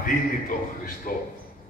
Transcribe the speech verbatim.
δίνει τον Χριστό.